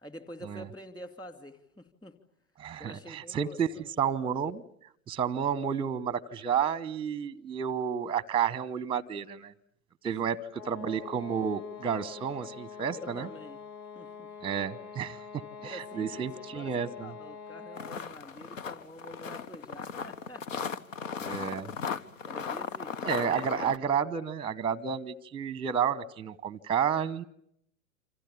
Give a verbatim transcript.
Aí depois eu fui é. aprender a fazer. Eu achei bem Sempre gostoso. Tem esse salmão, o salmão é um molho maracujá e, e o, a carne é um molho madeira, né? Teve uma época que eu trabalhei como garçom, assim, em festa, né? É. Daí sempre tinha essa. O carne é um molho madeira e o salmão é um molho maracujá. É. É, agra- agrada, né? Agrada meio que geral, né? Quem não come carne.